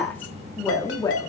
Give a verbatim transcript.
Well, well.